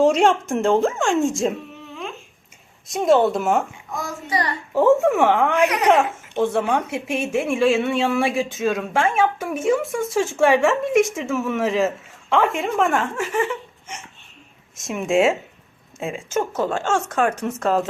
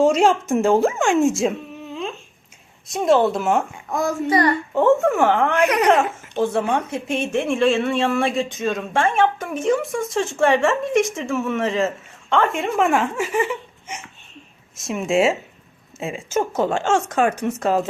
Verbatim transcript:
Doğru yaptın da olur mu anneciğim? Hı. Şimdi oldu mu? Oldu. Oldu mu? Harika. O zaman Pepe'yi de Nilo'yanın yanına götürüyorum. Ben yaptım biliyor musunuz çocuklar? Ben birleştirdim bunları. Aferin bana. Şimdi evet çok kolay. Az kartımız kaldı.